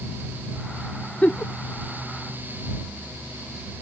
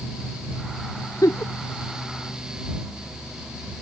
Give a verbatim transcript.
(no speech)